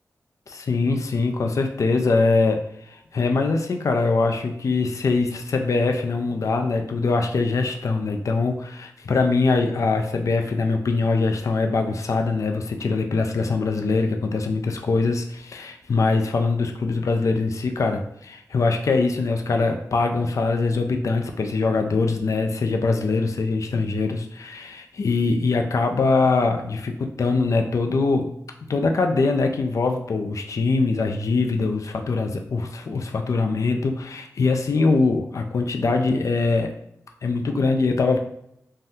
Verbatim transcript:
Sim, sim, com certeza. É, é, mas assim, cara, eu acho que se a C B F não mudar, né, tudo eu acho que é gestão, né? Então, para mim, a, a C B F, na minha opinião, a gestão é bagunçada, né? Você tira ali pela seleção brasileira, que acontecem muitas coisas, mas falando dos clubes brasileiros em si, cara, eu acho que é isso, né? Os caras pagam salários exorbitantes para esses jogadores, né? Seja brasileiros, seja estrangeiros e, e acaba dificultando, né, todo, toda a cadeia, né, que envolve, pô, os times, as dívidas, os, fatura, os, os faturamentos, e assim o, a quantidade é, é muito grande. Eu estava